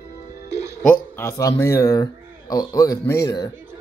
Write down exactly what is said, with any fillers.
Oh, I saw Mater. Oh, look, it's Mater.